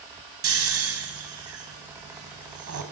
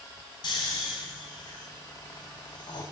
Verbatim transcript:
(no speech)